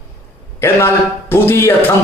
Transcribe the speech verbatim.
എന്നാൽ പുതിയ